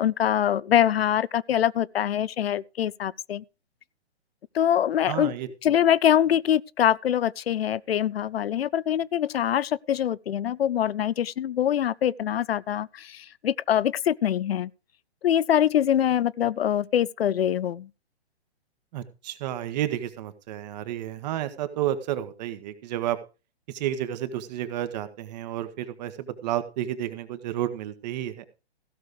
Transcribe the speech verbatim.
उनका व्यवहार काफ़ी अलग होता है शहर के हिसाब से। तो मैं उ हाँ, ये तो चलिए मैं कहूँगी कि गाँव के लोग अच्छे हैं, प्रेम भाव वाले हैं, पर कहीं न कहीं विचार शक्ति जो होती है ना, वो मॉडर्नाइज़ेशन वो यहाँ पे इतना ज़्यादा विक अ, विकसित नहीं है। तो ये सारी चीज़ें मैं मतलब अ, फेस कर रही हूँ। अच्छा, ये देखिए समस्याएँ आ रही है। हाँ, ऐसा तो अक्सर होता ही है कि जब आप किसी एक जगह से दूसरी जगह जाते हैं और फिर वैसे बदलाव देखिए देखने को ज़रूर मिलते ही है।